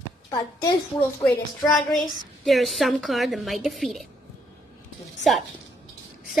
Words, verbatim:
But this world's greatest drag race, there is some car that might defeat it. Such.